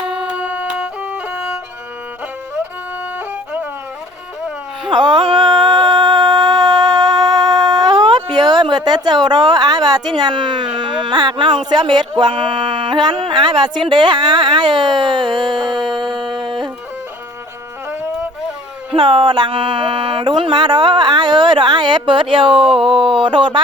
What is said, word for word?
Bia mưa tết châu đó ai bà chỉ nhầm hạt nong sẽ miệt quăng hắn ai bà xin để ai nó lằng đun má đó ai ơi đó ai ép bớt yêu đột